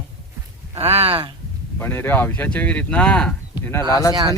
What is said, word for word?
હા પણ એ આവശ്ય છે એવી રીતના એના લાલચ